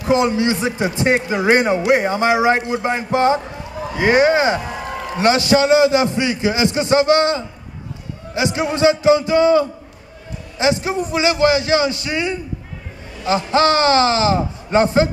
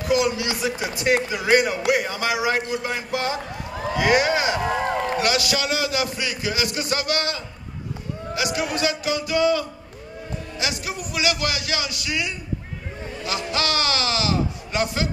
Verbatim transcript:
called music to take the rain away. Am I right, Woodbine Park? Yeah. La chaleur d'Afrique. Est-ce que ça va? Est-ce que vous êtes contents? Est-ce que vous voulez voyager en Chine? Ah ah! La fête